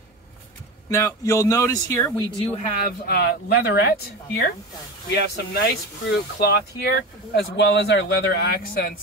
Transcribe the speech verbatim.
Now, you'll notice here we do have uh, leatherette here. We have some nice fruit cloth here, as well as our leather accents